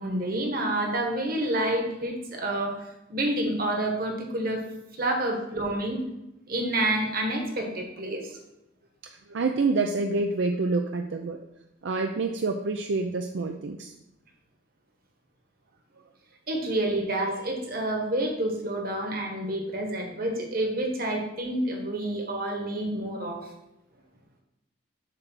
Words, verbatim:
mundane, uh, the way light hits a building or a particular flower blooming in an unexpected place. I think that's a great way to look at the world. Uh, it makes you appreciate the small things. It really does. It's a way to slow down and be present, which, which I think we all need more of.